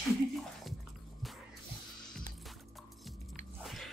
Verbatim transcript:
(no speech)